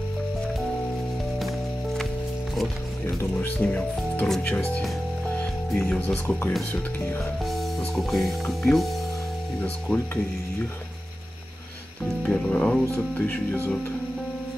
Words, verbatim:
Вот, я думаю, снимем второй части видео, за сколько я все-таки их, за сколько я их купил и за сколько я их. тридцать первое августа тысяча девятьсот